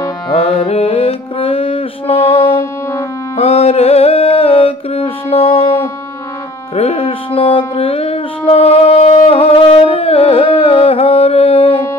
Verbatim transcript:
Hare Krishna, Hare Krishna, Krishna Krishna, Hare